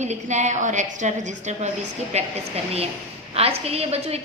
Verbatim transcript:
लिखना है और एक्स्ट्रा रजिस्टर पर भी इसकी प्रैक्टिस करनी है। आज के लिए बच्चों